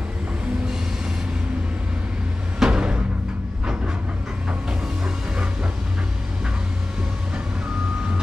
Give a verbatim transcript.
(no speech)